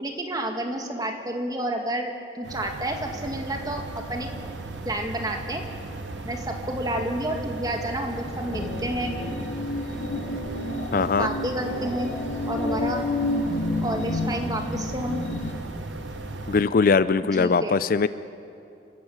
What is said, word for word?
लेकिन हाँ, अगर मैं उससे बात करूँगी और अगर तू चाहता है सबसे मिलना तो अपन एक प्लान बनाते हैं। मैं सबको बुला लूँगी और तू भी आ जाना, हम लोग सब मिलते हैं, हाँ हाँ। बातें करते हैं और हमारा कॉलेज टाइम वापस से हम बिल्कुल यार, बिल्कुल यार, जीते वापस हैं। से मैं